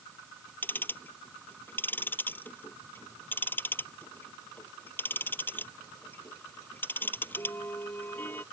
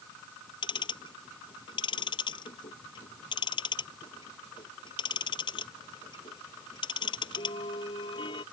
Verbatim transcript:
(no speech)